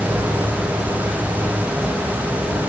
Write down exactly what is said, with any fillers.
(no speech)